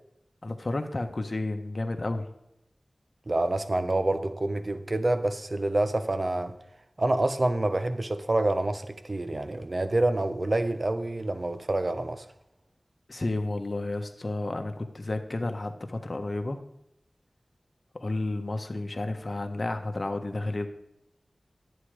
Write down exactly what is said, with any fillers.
انا اتفرجت على الجزئين، جامد قوي. لا انا اسمع ان هو برضو كوميدي وكده، بس للاسف انا انا اصلا ما بحبش اتفرج على مصر كتير، يعني نادرا او قليل قوي لما بتفرج على مصر. سيم والله يا اسطى، انا كنت زيك كده لحد فتره قريبه. اقول المصري مش عارف، هنلاقي احمد العوضي داخل